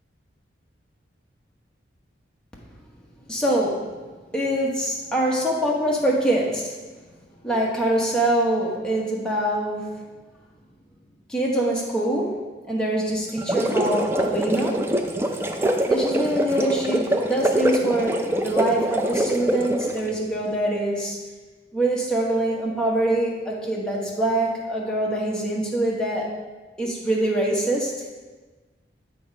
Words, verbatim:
So it's are soap operas for kids. Like Carousel, it's about kids on a school, and there is this teacher called Elena. And she's really, really she does things for the life of the students. There is a girl that is really struggling in poverty, a kid that's black, a girl that he's into it that is really racist.